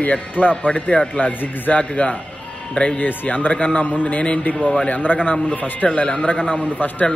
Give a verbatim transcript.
ఎట్లా పడితే అట్లా జిగ్జాగ్గా డ్రైవ్ చేసి అందరికన్నా ముందు నేనే ఇంటికి పోవాలి, అందరికన్నా ముందు ఫస్ట్ వెళ్ళాలి, అందరికన్నా ముందు ఫస్ట్ వెళ్ళాలి